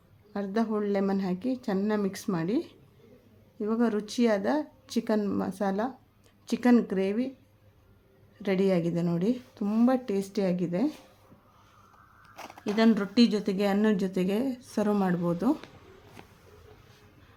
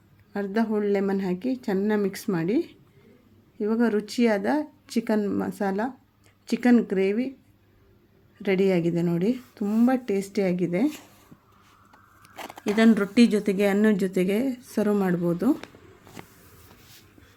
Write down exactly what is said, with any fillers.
ಅರ್ಧ ಹೋಳು ಲೆಮನ್ ಹಾಕಿ ಚೆನ್ನಾಗಿ ಮಿಕ್ಸ್ ಮಾಡಿ ಇವಾಗ ರುಚಿಯಾದ ಚಿಕನ್ ಮಸಾಲ ಚಿಕನ್ ಗ್ರೇವಿ ರೆಡಿಯಾಗಿದೆ ನೋಡಿ. ತುಂಬ ಟೇಸ್ಟಿಯಾಗಿದೆ. ಇದನ್ನು ರೊಟ್ಟಿ ಜೊತೆಗೆ ಅನ್ನದ ಜೊತೆಗೆ ಸರ್ವ್ ಮಾಡ್ಬೋದು.